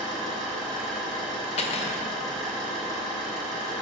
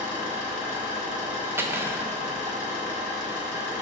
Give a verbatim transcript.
(no speech)